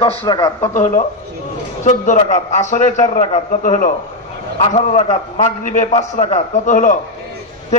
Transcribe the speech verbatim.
দশ রাকাত কত হলো? চোদ্দ রাকাত। আসরে চার রাকাত কত হলো? আঠারো রাকাত। মাগরিবে পাঁচ রাকাত কত হলো?